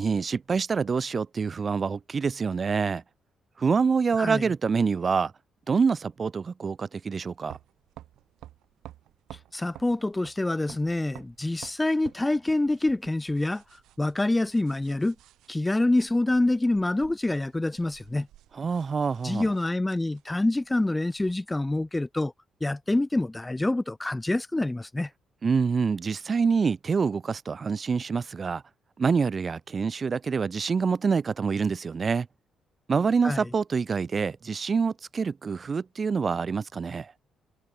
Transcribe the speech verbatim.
に失敗したらどうしようっていう不安は大きいですよね。不安を和らはい。げるためには、どんなサポートが効果的でしょうか？サポートとしてはですね、実際に体験できる研修や分かりやすいマニュアル、気軽に相談できる窓口が役立ちますよね。はあはあ授業のはあ。合間に短時間の練習時間を設けると、やってみても大丈夫と感じやすくなりますね。うんうん、実際に手を動かすと安心しますが、マニュアルや研修だけでは自信が持てない方もいるんですよね。周りのはい。サポート以外で自信をつける工夫っていうのはありますかね？